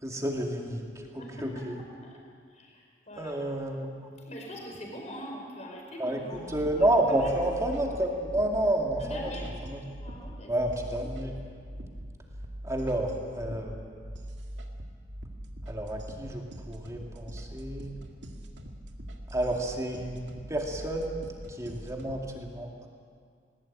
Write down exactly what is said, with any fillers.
C'est ça la musique. Ok, ok. Voilà. Euh... Mais je pense que c'est bon, hein. On peut arrêter. Bah écoute, euh, non, on peut en faire, en faire une autre quand même. Non, non, on en fait un autre. Ouais, un petit dernier. Alors, euh... alors à qui je pourrais penser? Alors c'est une personne qui est vraiment absolument